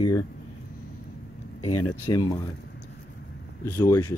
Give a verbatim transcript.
here, and it's in my zoysia